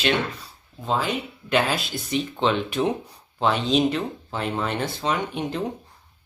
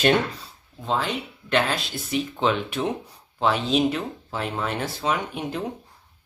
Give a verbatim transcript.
question, y dash is equal to y into y minus one into